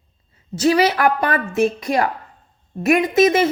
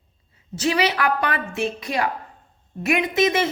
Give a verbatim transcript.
ਜਿਵੇਂ ਆਪਾਂ ਦੇਖਿਆ ਗਿਣਤੀ ਦੇ